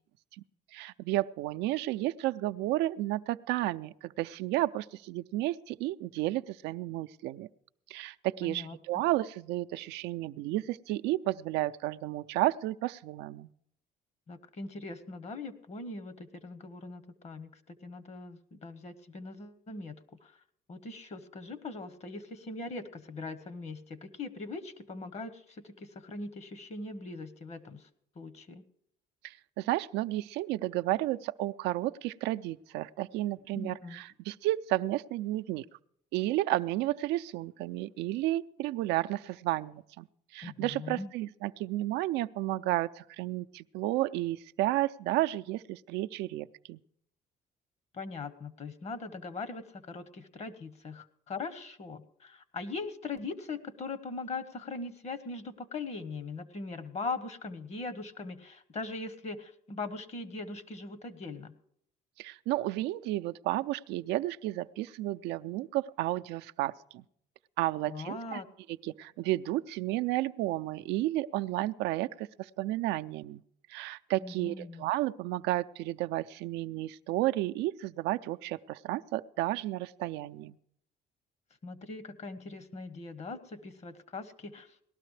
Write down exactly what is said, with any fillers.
ответственности. В Японии же есть разговоры на татами, когда семья просто сидит вместе и делится своими мыслями. Такие же Понятно. ритуалы создают ощущение близости и позволяют каждому участвовать по-своему. Да, как интересно, да, в Японии вот эти разговоры на татами. Кстати, надо, да, взять себе на заметку. Вот еще скажи, пожалуйста, если семья редко собирается вместе, какие привычки помогают все-таки сохранить ощущение близости в этом случае? Знаешь, многие семьи договариваются о коротких традициях, такие, например, Мгм. вести совместный дневник или обмениваться рисунками, или регулярно созваниваться. Даже Мгм. простые знаки внимания помогают сохранить тепло и связь, даже если встречи редкие. Понятно, то есть надо договариваться о коротких традициях. Хорошо. А есть традиции, которые помогают сохранить связь между поколениями, например, бабушками, дедушками, даже если бабушки и дедушки живут отдельно. Ну, в Индии вот бабушки и дедушки записывают для внуков аудиосказки, а в Латинской А, Америке ведут семейные альбомы или онлайн-проекты с воспоминаниями. Такие мгм. ритуалы помогают передавать семейные истории и создавать общее пространство даже на расстоянии. Смотри, какая интересная идея, да, записывать сказки.